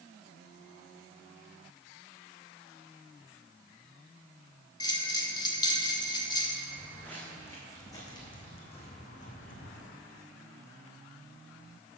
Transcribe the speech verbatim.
(no speech)